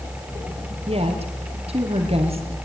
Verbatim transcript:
Yet, to her guest,